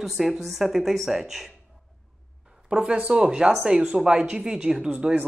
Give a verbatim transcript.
oitocentos e setenta e sete. Professor, já sei, o senhor vai dividir dos dois